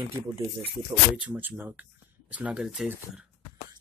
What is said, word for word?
People do this. They put way too much milk. It's not gonna taste good.